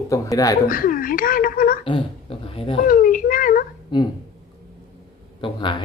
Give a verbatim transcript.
ต้องให้ได้ต้องหาให้ได้นะพ่อเนาะเออต้องหาให้ได้ต้องมีให้ได้เนาะอืมต้องหา